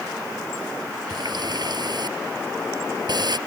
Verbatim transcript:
(no speech)